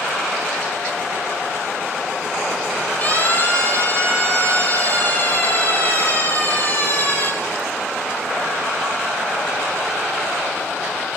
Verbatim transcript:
(no speech)